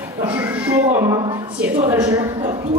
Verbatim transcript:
要是说我们写作的时候要多。